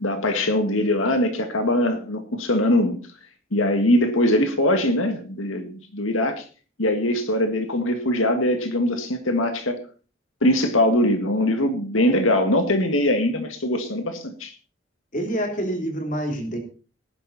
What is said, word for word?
da paixão dele lá, né, que acaba não funcionando muito. E aí depois ele foge, né, do Iraque, e aí a história dele como refugiado é, digamos assim, a temática principal do livro. É um livro bem legal. Não terminei ainda, mas estou gostando bastante. Ele é aquele livro mais de